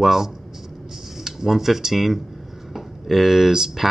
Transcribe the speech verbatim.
well. one fifteen is